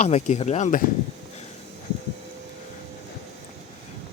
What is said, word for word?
А на які гірлянди.